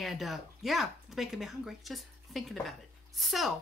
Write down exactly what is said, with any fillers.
And uh, yeah, it's making me hungry just thinking about it. So